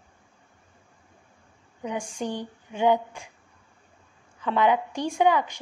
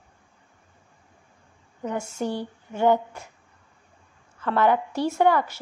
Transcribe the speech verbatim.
रस्सी, रथ। हमारा तीसरा अक्षर